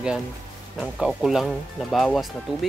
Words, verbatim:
ng kaukulang na bawas na tubig.